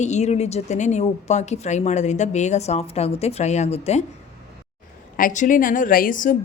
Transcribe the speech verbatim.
ಈರುಳ್ಳಿ ಜೊತೆನೇ ನೀವು ಉಪ್ಪು ಹಾಕಿ ಫ್ರೈ ಮಾಡೋದ್ರಿಂದ ಬೇಗ ಸಾಫ್ಟ್ ಆಗುತ್ತೆ, ಫ್ರೈ ಆಗುತ್ತೆ. ಆ್ಯಕ್ಚುಲಿ ನಾನು ರೈಸು